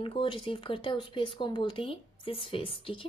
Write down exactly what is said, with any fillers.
इनको रिसीव करता है उस फेस को हम बोलते हैं सिस फेस, ठीक है।